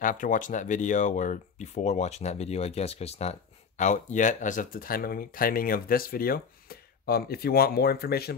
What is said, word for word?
after watching that video, or before watching that video, I guess, because it's not out yet as of the timing timing of this video. Um, if you want more information